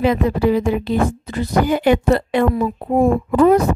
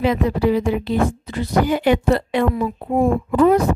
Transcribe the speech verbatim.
Ребята, привет, дорогие друзья, это Элма Кул Рус.